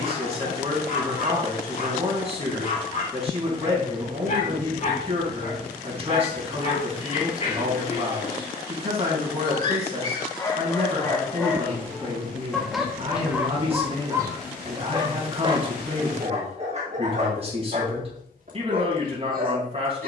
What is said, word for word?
that were to her father, to her royal suitor, that she would wed him only when he procured her a dress the color of the fields and all the flowers. Because I am the royal princess, I never have anybody to play with me. I am Robbie's man, and I have come to play with you, replied the sea serpent. Even though you did not run fast